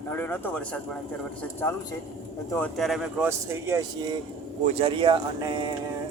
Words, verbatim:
નડ્યો નહોતો વરસાદ, પણ અત્યારે વરસાદ ચાલુ છે. તો અત્યારે અમે ક્રોસ થઈ ગયા છીએ ગોઝારિયા અને